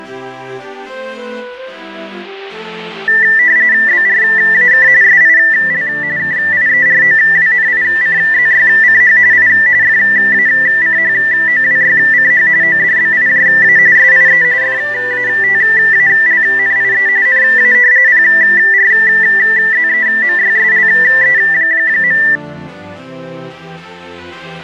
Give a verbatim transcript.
(no speech)